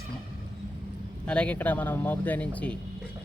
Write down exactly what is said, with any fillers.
అలాగే ఇక్కడ మనం మోపుదేవి నుంచి